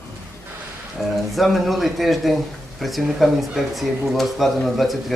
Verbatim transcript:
За минулий тиждень працівниками інспекції було складено двадцять три